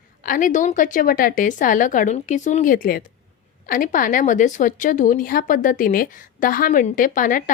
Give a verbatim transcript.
आणि दोन कच्चे बटाटे सालं काढून किसून घेतलेत आणि पाण्यामध्ये स्वच्छ धुवून ह्या पद्धतीने दहा मिनिटे पाण्यात